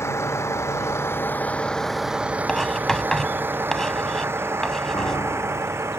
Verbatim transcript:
(no speech)